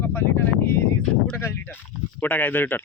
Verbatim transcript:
ఒక పది లీటర్ అంటే ఈజీ పూటకు ఐదు లీటర్ పూటకు ఐదు లీటర్